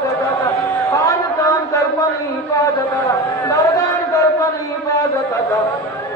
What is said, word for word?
पान काम कर पानी हिफाजत, नवदान कर पानी हिफाजत।